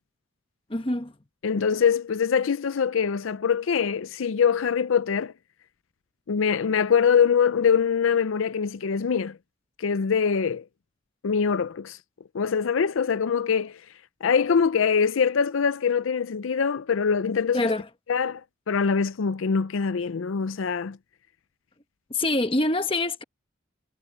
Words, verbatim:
Ujú. Entonces, pues está chistoso que, o sea, ¿por qué si yo Harry Potter me, me acuerdo de, uno- de una memoria que ni siquiera es mía, que es de mi Horcrux? O sea, ¿sabes? O sea, como que hay como que hay ciertas cosas que no tienen sentido, pero lo intentas Claro. justificar, pero a la vez como que no queda bien, ¿no? O sea, Sí, y uno sigue